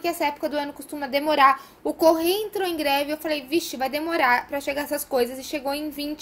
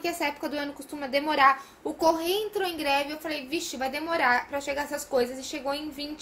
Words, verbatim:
que essa época do ano costuma demorar. O Correio entrou em greve, eu falei, vixe, vai demorar pra chegar essas coisas, e chegou em vinte